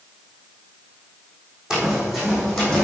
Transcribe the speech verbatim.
(no speech)